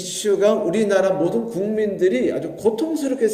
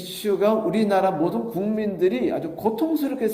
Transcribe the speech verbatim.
이슈가 우리나라 모든 국민들이 아주 고통스럽게